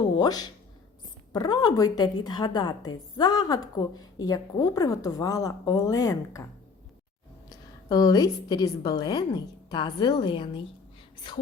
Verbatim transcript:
Тож, спробуйте відгадати загадку, яку приготувала Оленка. Лист різьблений та зелений,